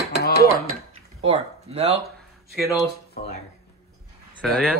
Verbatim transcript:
Um, or, or milk, Skittles, Fire. Say that again?